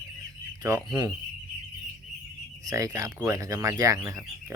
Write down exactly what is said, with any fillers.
เจาะหูใส่กาบกล้วยแล้วก็มัดย่างนะครับ